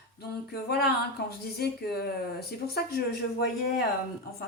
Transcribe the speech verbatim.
Donc euh, voilà, hein, quand je disais que... C'est pour ça que je, je voyais, euh, enfin